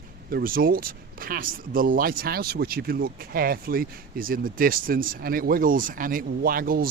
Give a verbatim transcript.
The resort past the lighthouse, which if you look carefully is in the distance, and it wiggles and it waggles